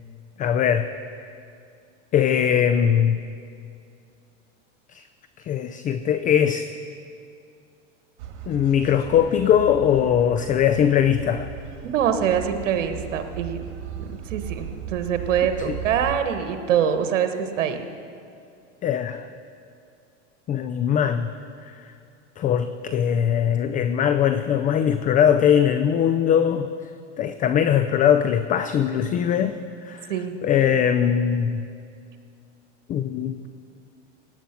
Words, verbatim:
A ver, eh, ¿qué decirte? ¿Es microscópico o se ve a simple vista? No, se ve a simple vista. Y sí, sí. Entonces se puede Sí. tocar y, y todo. Vos sabes que está ahí. Eh, un animal. Porque el mar, bueno, es lo más inexplorado que hay en el mundo. Está menos explorado que el espacio, inclusive. Sí. Eh,